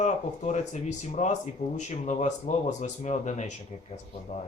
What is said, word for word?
Повториться вісім разів і получимо нове слово з восьми одиничок, яке складає.